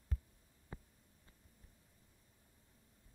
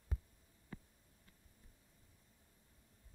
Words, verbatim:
(no speech)